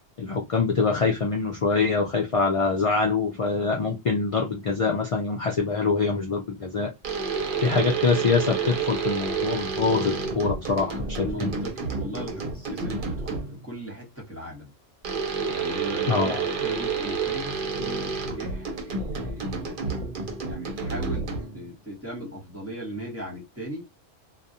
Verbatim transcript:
الحكام بتبقى خايفة منه شوية وخايفة على زعله، فممكن ضربة جزاء مثلا يقوم حاسبها له وهي مش ضربة جزاء. في حاجات كده سياسة بتدخل في الموضوع بتبوظ الكورة بصراحة، مش شايف كده؟ والله السياسة دي بتدخل في كل حتة في العالم. اه يعني تحاول ت- تعمل أفضلية لنادي عن التاني